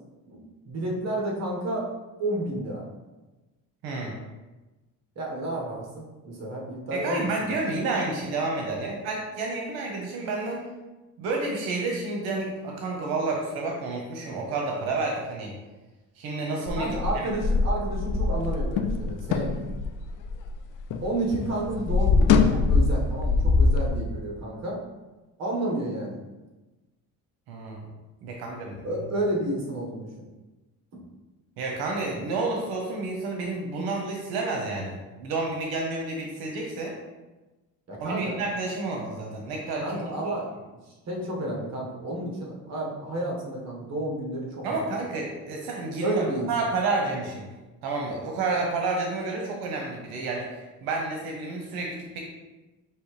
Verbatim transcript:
Biletler de kanka on bin lira. Hmm. Yani ne yaparsın bu sefer? İptal E kanka ben diyorum ya yine aynı şey devam eder ya. Ben yani yakın arkadaşım benden böyle bir şeyde şimdi hani kanka vallahi kusura bakma unutmuşum o kadar da para verdik hani. Şimdi nasıl mı çok arkadaşın, arkadaşın çok anlamıyor böyle şeyleri. Sevmiyor. Onun için kanka doğum günü çok özel, tamam mı? Çok özel diye görüyor kanka. Anlamıyor yani. Hmm. De kanka Ö- öyle bir insan olduğunu düşün. Ya kanka ne olursa olsun bir insan benim bundan dolayı silemez yani. Bir doğum günü gelmiyorum diye biri silecekse Ya o benim yakın kanka, arkadaşım olmadı zaten. Ne kadar kim kanka olursa olsun. ama şey çok önemli kanka. Onun için ha- hayatında kanka doğum günleri çok Ama önemli. kanka e, sen yirmi Öyle bir o kadar insan. para harcamışsın. Tamam mı? O kadar para harcadığıma göre çok önemli bir şey. Yani ben de sevgilimin sürekli gitmek